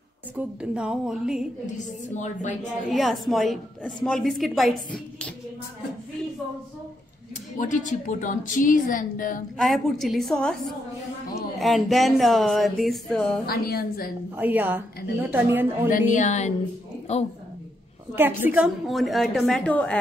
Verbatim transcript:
It's cooked now only. These small bites. Yeah, small small biscuit bites. What did you put on? Cheese and... Uh... I have put chili sauce. Oh, and then uh, this... Uh, onions and... Uh, yeah, and not onion, only... Dhania and... Oh. Capsicum, on, uh, tomato